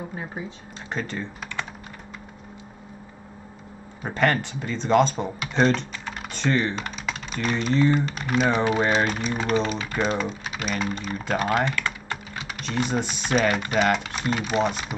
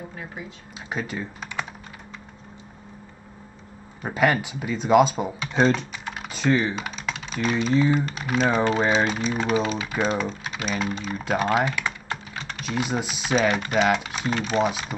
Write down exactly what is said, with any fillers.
Open air preach. I could do. Repent and believe the gospel. Hood two. Do you know where you will go when you die? Jesus said that he was the